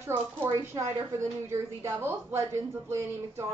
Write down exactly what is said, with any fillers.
Corey Schneider for the New Jersey Devils. Legends of Lanny McDonald.